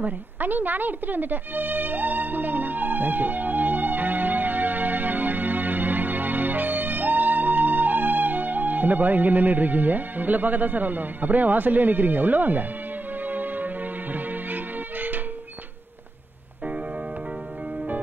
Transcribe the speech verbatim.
வரேன். அண்ணி நானே எடுத்துட்டு வந்துட்டேன். இந்தாங்கண்ணா. Thank you. என்னப்பா இங்க நின்னுட்டு இருக்கீங்க? உங்களை பார்க்க தான் சார் வந்தோம். அப்படியே வாசல்லே நிக்கிறீங்க, உள்ள வாங்க.